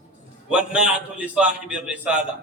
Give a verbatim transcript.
والنعت لصاحب الرسالة